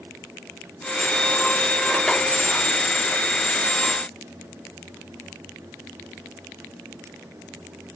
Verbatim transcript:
(no speech)